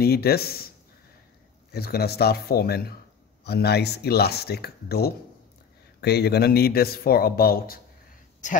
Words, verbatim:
Knead this, it's gonna start forming a nice elastic dough. Okay, you're gonna knead this for about ten